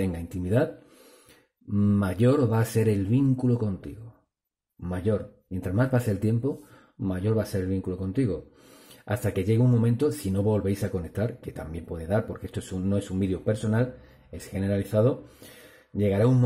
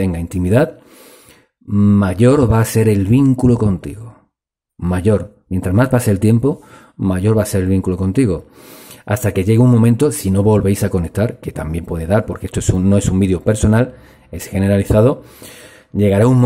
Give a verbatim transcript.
tenga intimidad, mayor va a ser el vínculo contigo. Mayor. Mientras más pase el tiempo, mayor va a ser el vínculo contigo. Hasta que llegue un momento, si no volvéis a conectar, que también puede dar, porque esto es un, no es un vídeo personal, es generalizado, llegará un momento